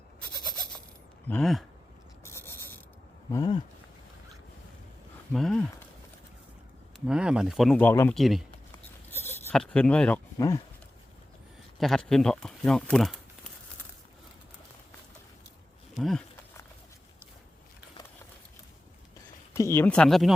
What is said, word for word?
มามามามาบัดนี้ฝนลูกดอกแล้วเมื่อกี้นี่ขัดขึ้นไว้ดอกมาจะขัดขึ้นเถอะพี่น้องพูดนะมาพี่อีมันสั่นครับพี่น้อง